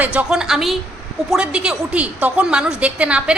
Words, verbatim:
যখন আমি উপরের দিকে উঠি তখন মানুষ দেখতে না পেরে